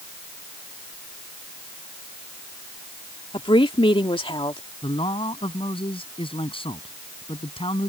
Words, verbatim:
A brief meeting was held. The law of Moses is like salt, but the Talmud